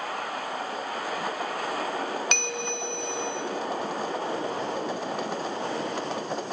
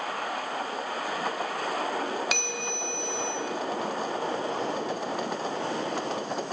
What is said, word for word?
(no speech)